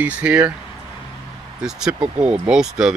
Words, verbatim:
Here, this typical, most of it.